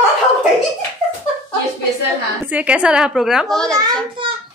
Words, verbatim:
ये स्पेशल है। कैसा रहा प्रोग्राम? बहुत अच्छा।